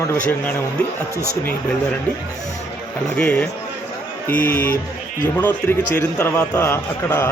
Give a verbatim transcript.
విషయంగానే ఉంది, అది చూసుకుని బయలుదేరండి. అలాగే ఈ యమునోత్రికి చేరిన తర్వాత అక్కడ